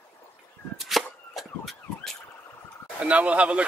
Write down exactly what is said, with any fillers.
And now we'll have a look